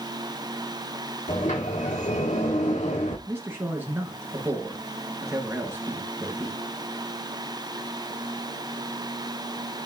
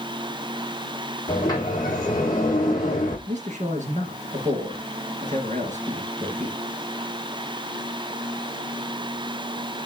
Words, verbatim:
Mister Shaw is not the whore, whatever else he may be.